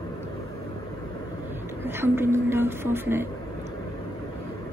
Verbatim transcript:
Alhamdulillah for flat.